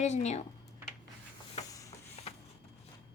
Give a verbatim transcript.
is new.